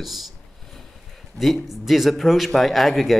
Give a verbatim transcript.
The, this approach by aggregate